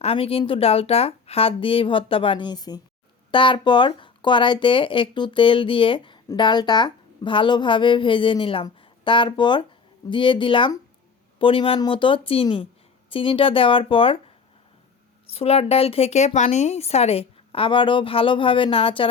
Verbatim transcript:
আমি কিন্তু ডালটা হাত দিয়েই ভর্তা বানিয়েছি। তারপর কড়াইতে একটু তেল দিয়ে ডালটা ভালোভাবে ভেজে নিলাম। তারপর দিয়ে দিলাম পরিমাণ মতো চিনি। চিনিটা দেওয়ার পর ছোলার ডাল থেকে পানি ছাড়ে, আবারও ভালোভাবে নাড়াচাড়া